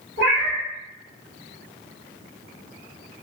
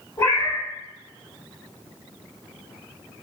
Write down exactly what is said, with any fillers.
(no speech)